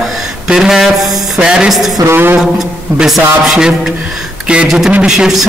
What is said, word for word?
फिर है फेरिस्त फरोख्त बिसाब शिफ्ट के जितनी भी शिफ्ट्स